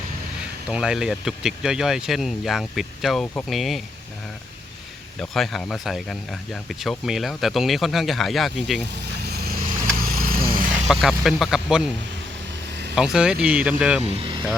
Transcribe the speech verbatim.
ตรงรายละเอียดจุกจิกย่อยๆเช่นยางปิดเจ้าพวกนี้นะฮะเดี๋ยวค่อยหามาใส่กันอ่ะยางปิดโชคมีแล้วแต่ตรงนี้ค่อนข้างจะหายากจริงๆประกับเป็นประกับบนของ ซี เอส อี เดิมๆ